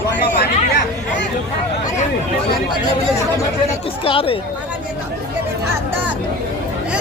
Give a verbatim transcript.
किसके आ रहे